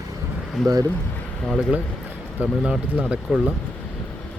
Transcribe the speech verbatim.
എന്തായാലും ആളുകളെ തമിഴ്നാട്ടിൽ നടക്കമുള്ള